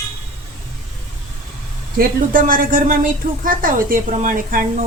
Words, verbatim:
જેટલું તમારે ઘરમાં મીઠું ખાતા હોય તે પ્રમાણે ખાંડનો